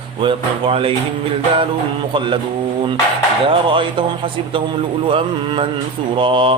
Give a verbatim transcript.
ويطوف عليهم ولدان مخلدون إذا رأيتهم حسبتهم لؤلؤا منثورا